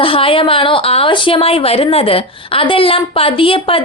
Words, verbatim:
സഹായമാണോ ആവശ്യമായി വരുന്നത്, അതെല്ലാം പതിയെ പതിയെ